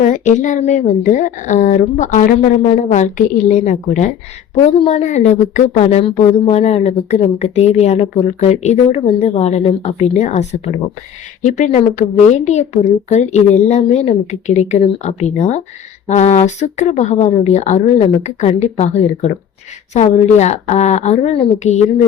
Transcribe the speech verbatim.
எல்லாருமே வந்து ரொம்ப ஆடம்பரமான வாழ்க்கை இல்லைன்னா கூட போதுமான அளவுக்கு பணம், போதுமான அளவுக்கு நமக்கு தேவையான பொருட்கள் இதோடு வந்து வாழணும் அப்படின்னு ஆசைப்படுவோம். இப்படி நமக்கு வேண்டிய பொருட்கள் இது எல்லாமே நமக்கு கிடைக்கணும் அப்படின்னா ஆஹ் சுக்கிர பகவானுடைய அருள் நமக்கு கண்டிப்பாக இருக்கணும். ஸோ அவருடைய அருள் நமக்கு இருந்து